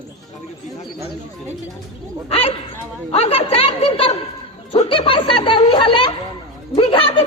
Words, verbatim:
अगर चार दिन का छुट्टी पैसा देवी हले बीघा भी